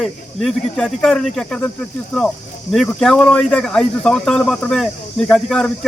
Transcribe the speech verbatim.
లీజుకి ఇచ్చే అధికారం నీకు ఎక్కడ ప్రశ్నిస్తున్నావు? నీకు కేవలం ఐదు ఐదు సంవత్సరాలు మాత్రమే నీకు అధికారం ఇచ్చే